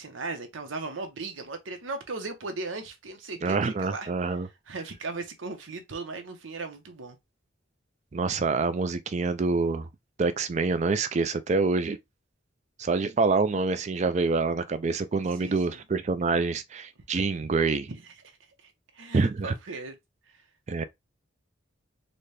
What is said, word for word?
cenários aí causava mó briga, mó treta. Não, porque eu usei o poder antes, porque não sei o que, uhum, uhum. Aí ficava esse conflito todo, mas no fim era muito bom. Nossa, a musiquinha do, do X-Men eu não esqueço até hoje. Só de falar o nome assim já veio ela na cabeça com o nome Sim. dos personagens. Jean Grey. É.